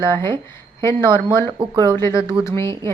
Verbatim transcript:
आहे. हे नॉर्मल उकळवलेलं दूध मी